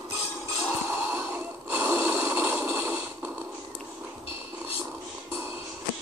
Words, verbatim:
(no speech)